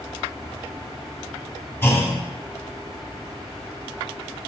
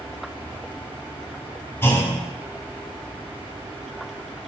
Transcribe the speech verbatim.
(no speech)